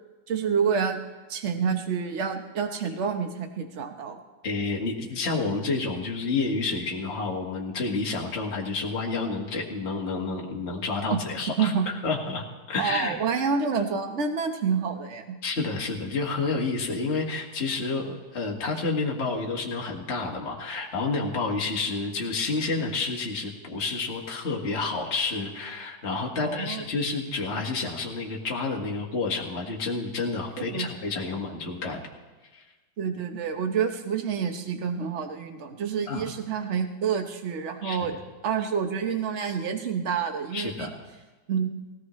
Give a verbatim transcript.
就是如果要潜下去，要要潜多少米才可以抓到？诶，你像我们这种就是业余水平的话，我们最理想的状态就是弯腰能最能能能能抓到最好。哦，弯腰就能抓，那那挺好的耶。是的，是的，就很有意思。因为其实，呃，它这边的鲍鱼都是那种很大的嘛，然后那种鲍鱼其实就新鲜的吃，其实不是说特别好吃。然后但但是哦，就是主要还是享受那个抓的那个过程吧，就真真的非常非常有满足感。对对对，我觉得浮潜也是一个很好的运动，就是一是它很有乐趣，然后是二是我觉得运动量也挺大的，因为你，是的。嗯，